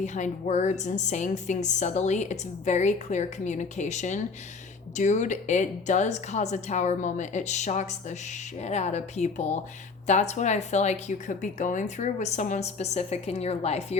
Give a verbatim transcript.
behind words and saying things subtly. It's very clear communication. Dude, it does cause a tower moment. It shocks the shit out of people. That's what I feel like you could be going through with someone specific in your life.